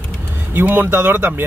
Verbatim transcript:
Y un montador también.